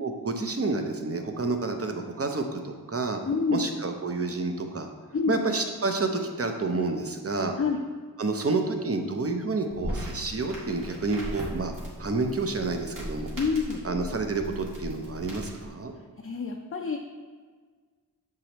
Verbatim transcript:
こう、ご自身がですね、他の方、例えばご家族とか、もうん。しくはご友人とか、ま、やっうん。ぱり失敗した時ってあると思うんですが、はい。あの、その時にどういう風にこう接しようっていう逆にこう、ま、反面教師じゃないですけども、うん。あの、されてることっていうのはありますか？ええ、やっぱり